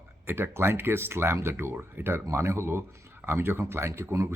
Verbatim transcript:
এটা ক্লায়েন্টকে slam the door. এটার মানে হলো আমি যখন ক্লায়েন্টকে কোনো